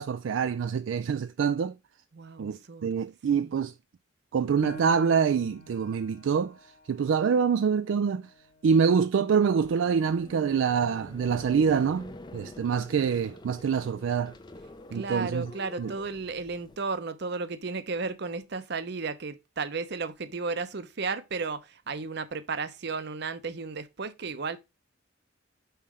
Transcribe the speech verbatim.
surfear y no sé qué, no sé qué tanto. Wow, surf, Este, y sí. pues compré una tabla y te digo, me invitó. Y pues a ver, vamos a ver qué onda. Y me gustó, pero me gustó la dinámica de la, de la salida, ¿no? Este, más que, más que la surfeada. Claro, Entonces, claro, todo el, el entorno, todo lo que tiene que ver con esta salida, que tal vez el objetivo era surfear, pero hay una preparación, un antes y un después que igual